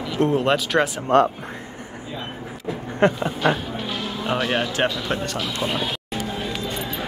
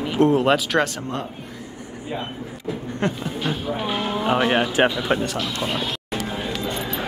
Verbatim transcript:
Ooh, let's dress him up. Yeah. Oh yeah, definitely putting this on the corner.